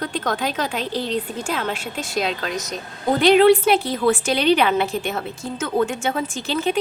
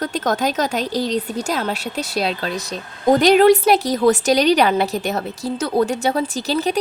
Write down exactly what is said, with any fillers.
সত্যি কথায় কথায় এই রেসিপিটা আমার সাথে শেয়ার করে সে। ওদের রুলস নাকি হোস্টেলেরই রান্না খেতে হবে, কিন্তু ওদের যখন চিকেন খেতে